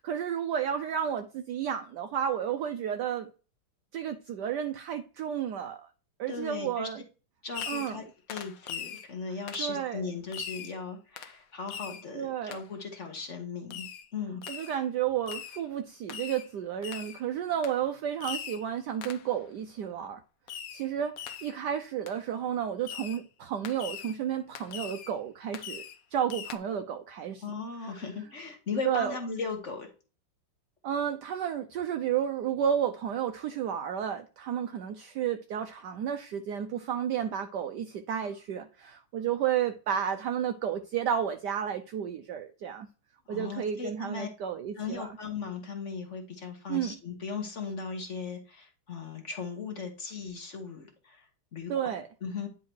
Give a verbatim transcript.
可是如果要是让我自己养的话，我又会觉得这个责任太重了，而且我照顾他一辈子，嗯、可能要十几年，就是要好好的照顾这条生命。嗯，我就感觉我负不起这个责任，可是呢，我又非常喜欢想跟狗一起玩。其实一开始的时候呢，我就从朋友，从身边朋友的狗开始照顾朋友的狗开始。哦，你会帮他们遛狗？嗯，他们就是比如，如果我朋友出去玩了，他们可能去比较长的时间，不方便把狗一起带去，我就会把他们的狗接到我家来住一阵儿，这样我就可以跟他们的狗一起玩。朋友帮忙，他们也会比较放心，嗯、不用送到一些呃宠物的寄宿旅馆。对，嗯哼。